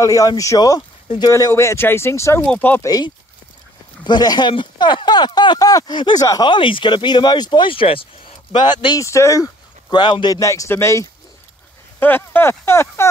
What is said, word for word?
I'm sure, and do a little bit of chasing. So will Poppy. But um, looks like Harley's going to be the most boisterous. But these two, grounded next to me.